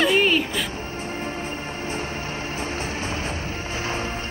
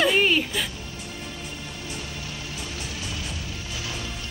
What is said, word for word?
Hey.